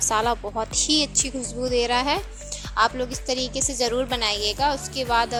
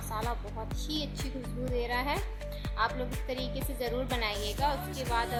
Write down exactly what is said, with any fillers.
मसाला बहुत ही अच्छी खुशबू दे रहा है। आप लोग इस तरीके से ज़रूर बनाइएगा। उसके बाद